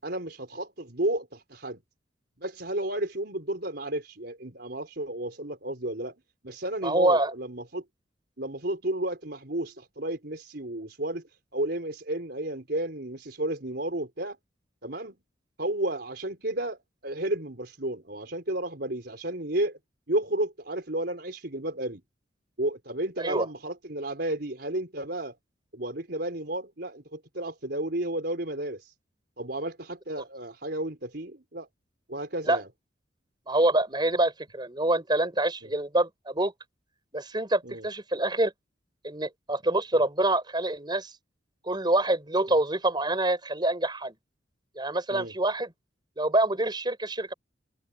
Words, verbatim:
انا مش هتحط في ضوء تحت حد. بس هل هو عارف يقوم بالدور ده؟ ما عرفش يعني. انت انا ما اعرفش واصل لك قصدي ولا لا. بس انا ما نيمار هو لما فضل لما فضل طول الوقت محبوس تحت رايه ميسي وسواريز او الام اس ان ايا كان، ميسي سواريز نيمار وبتاع، تمام. هو عشان كده هرب من برشلونه، او عشان كده راح باريس عشان ي- يخرج. عارف اللي هو لا انا عايش في جلباب ابي. و- طب انت بقى ايوه لما خرجت من العبايه دي، هل انت بقى وريتنا بقى نيمار؟ لا، انت كنت بتلعب في دوري هو دوري مدارس. طب وعملت حتى بالظبط. آه، حاجه وانت فيه؟ لا. وهكذا لا، يعني. ما هو بقى ما هي دي بقى الفكره، ان هو انت لن تعيش في م- جلباب ابوك. بس انت م- بتكتشف في الاخر ان اصل بص، ربنا خالق الناس كل واحد له م- توظيفه معينه هي تخليه انجح حاجه. يعني مثلا م- في واحد لو بقى مدير الشركه الشركه